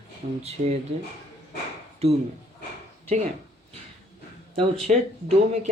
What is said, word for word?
छेद टू में, ठीक है। तो छेद दो में क्या